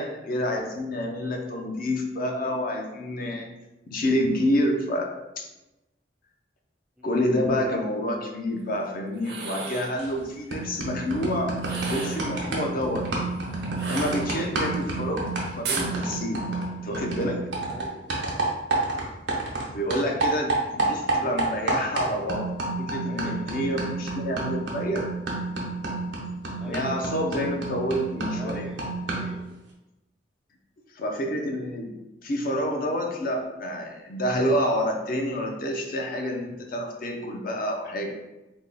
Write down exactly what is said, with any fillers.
غير عايزين نعمل لك تنظيف بقى وعايزين نشيل الجير، ف كل ده بقى كان موضوع كبير بقى فاهمني. وبعد كده قال له في ضرس مخلوع، الضرس المخلوع دوت لما بيتشال بيعمل فراغ ما بين الضرسين، انت واخد بالك؟ بيقول لك كده الضرس بتبقى مريحه على بعض، فكره انك هي مش عمال تغير هي اعصاب زي ما انت قلت من شويه. ففكره ان في فراغ دوت لا ده هيقع ورا التاني ورا التالت، مش هتلاقي حاجه ان انت تعرف تاكل بقى او حاجه.